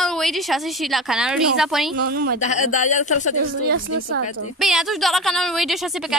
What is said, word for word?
Wade já assisti lá canal Risa Pani. Não, não, mas dá já essa certeza. Bem, a tu dá lá canal Wade já se pegar.